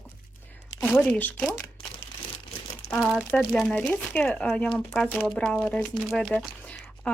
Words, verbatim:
Горішки. Це для нарізки. Я вам показувала, брала різні види